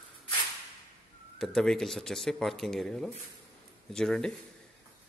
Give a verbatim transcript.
పెద్ద వెహికల్స్ వచ్చేసి పార్కింగ్ ఏరియాలో చూడండి.